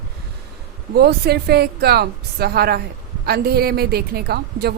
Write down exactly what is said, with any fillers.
वो सिर्फ एक सहारा है अंधेरे में देखने का, जब